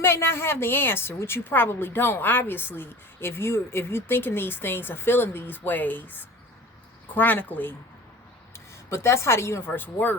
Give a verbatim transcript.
You may not have the answer, which you probably don't. Obviously, if you if you thinking these things and feeling these ways chronically, but that's how the universe works.